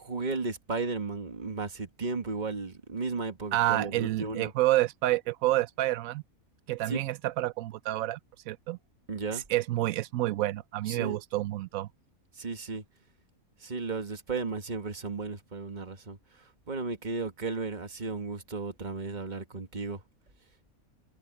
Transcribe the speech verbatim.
jugué el de Spider-Man hace tiempo, igual, misma época. Ah, el, el juego de Spy, el juego de Spider-Man, que también sí. está para computadora, por cierto. ¿Ya? Es, es muy, es muy bueno. A mí sí. me gustó un montón. Sí, sí. Sí, los de Spider-Man siempre son buenos por alguna razón. Bueno, mi querido Kelber, ha sido un gusto otra vez hablar contigo.